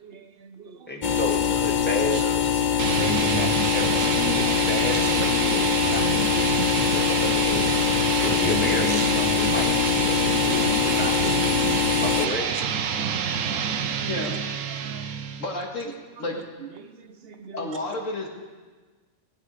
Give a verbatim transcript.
Maybe go to the bathroom. Maybe have to have a secret bathroom not to get into another room. It'll be embarrassing. Something might be a little not. Am I correct? Yeah, but I think like a lot of it is